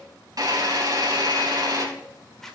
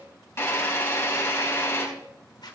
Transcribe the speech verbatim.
(no speech)